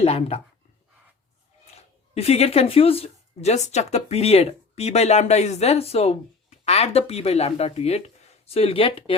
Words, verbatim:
lambda. If you get confused, just chuck the period. P by lambda is there, so add the P by lambda to it. So you'll get